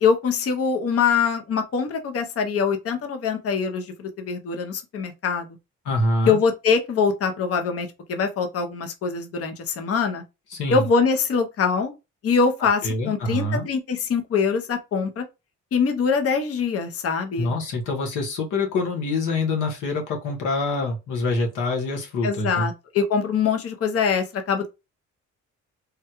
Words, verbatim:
Eu consigo uma uma compra que eu gastaria oitenta, noventa euros de fruta e verdura no supermercado, que eu Aham. vou ter que voltar provavelmente, porque vai faltar algumas coisas durante a semana, eu Sim. vou nesse local e eu faço Ok. com trinta, Aham. trinta e cinco euros a compra que me dura dez dias, sabe. Nossa, então você super economiza indo na feira para comprar os vegetais e as frutas, né. Exato. Eu compro um monte de coisa extra, acabo